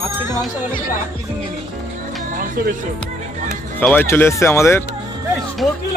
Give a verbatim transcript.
সবাই চলে এসছে আমাদের।